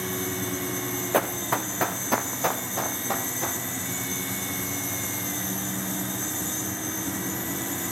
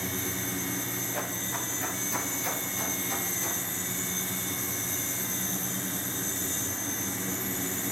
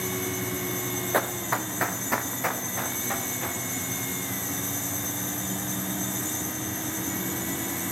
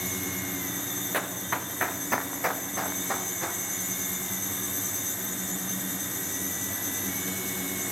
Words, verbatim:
(no speech)